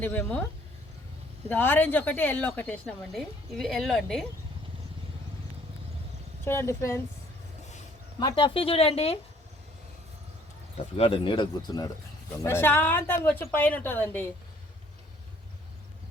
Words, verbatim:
మేము ఇది ఆరెంజ్ ఒకటి ఎల్లో ఒకటి వేసినామండి. ఇవి ఎల్లో అండి. చూడండి ఫ్రెండ్స్, మా టఫీ చూడండి నీడ కూర్చున్నాడు, ప్రశాంతంగా వచ్చి పైన ఉంటుందండి.